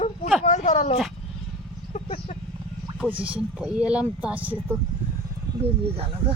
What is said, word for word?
Position পেয়ে এলাম, তার সে তো বেরিয়ে গেল।